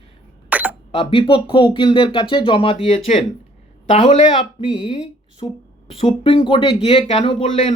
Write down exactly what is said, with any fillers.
বিপক্ষ উকিলদের কাছে জমা দিয়েছেন। তাহলে আপনি সুপ্রিম কোর্টে গিয়ে কেন বললেন